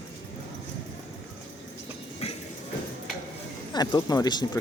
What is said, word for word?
А тут новорічні